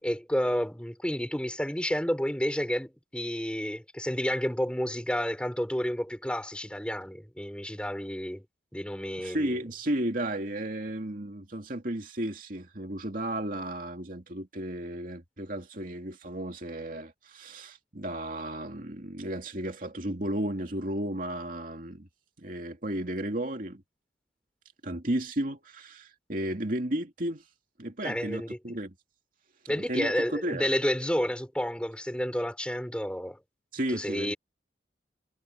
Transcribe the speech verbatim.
E c uhm, quindi tu mi stavi dicendo poi invece che ti che sentivi anche un po' musica cantautori un po' più classici italiani. Mi mi citavi dei Sì, nomi sì dai, ehm, son sempre gli stessi. Ehm, Lucio Dalla, mi sento tutte le le canzoni più famose da mhmm, le canzoni che ha fatto su Bologna, su Roma, mhmm, e poi De Gregori, tantissimo, e The Venditti, e poi Eh, anche ve gli Venditti. otto tre. Anche Venditti gli è, ehm, otto tre. delle tue zone suppongo, sentendo l'accento tu Sì, sì, sei Ven